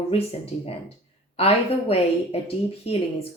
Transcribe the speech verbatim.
recent event. Either way, a deep healing is